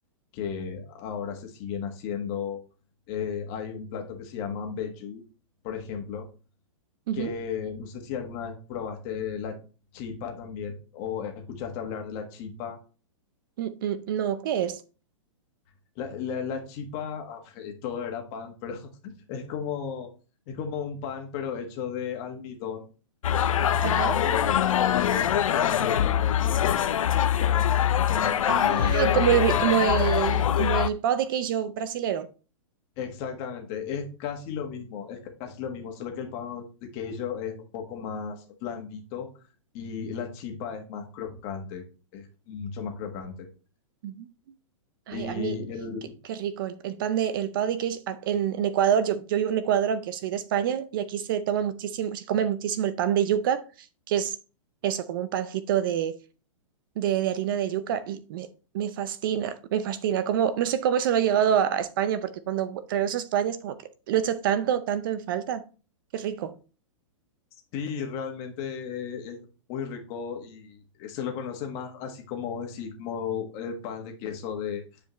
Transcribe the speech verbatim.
que ahora se siguen haciendo. Eh, hay un plato que se llama mbeju, por ejemplo, Ujú. que no sé si alguna vez probaste la chipa también o escuchaste hablar de la chipa. Mm, mm, no, ¿qué es? La, la, la chipa, ah, eh, todo era pan, pero es como, es como un pan, pero hecho de almidón. Ah, como el, como el, como el pão de queijo brasilero. Exactamente, es casi lo mismo, es ca- casi lo mismo, solo que el pan de queso es un poco más blandito y la chipa es más crocante, es mucho más crocante. Ujú. Ay, a mí, Y el, qué, qué rico. El, el pan de, el pão de queijo. a- En, en Ecuador, yo, yo vivo en Ecuador, aunque soy de España, y aquí se toma muchísimo, se come muchísimo el pan de yuca, que es eso, como un pancito de, de, de harina de yuca, y me, me fascina, me fascina. Como, no sé cómo eso lo he llevado a, a España, porque cuando regreso a España es como que lo he hecho tanto, tanto en falta. Qué rico. sí, realmente es muy rico y se lo conoce más así como decir, como el pan de queso de